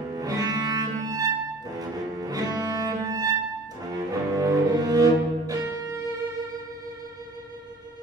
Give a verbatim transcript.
(no speech)